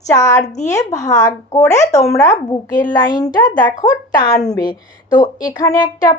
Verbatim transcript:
চার দিয়ে ভাগ করে তোমরা বুকের লাইনটা দেখো টানবে। তো এখানে একটা